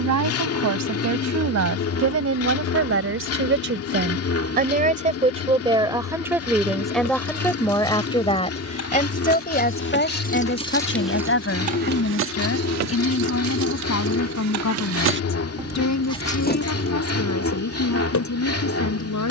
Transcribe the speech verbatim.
Rival course of their true love, given in one of her letters to Richardson, a narrative which will bear a hundred readings and a hundred more after that, and still be as fresh and as touching as ever. The minister, in the enjoyment of a salary from the government. During this period of prosperity, he had continued to send large